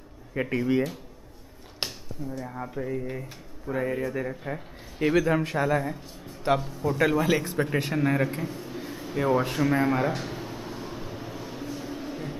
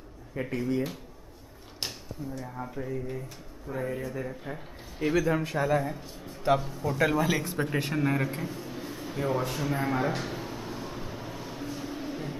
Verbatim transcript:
ये टीवी है और यहाँ पे ये पूरा एरिया दे रखा है। ये भी धर्मशाला है, तो आप होटल वाले एक्सपेक्टेशन ना रखें। ये वॉशरूम है हमारा,